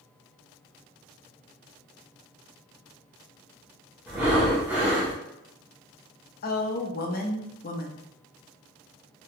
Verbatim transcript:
Oh, woman, woman,